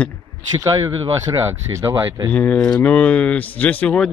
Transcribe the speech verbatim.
Чекаю від вас реакції, давайте. Ну, вже сьогодні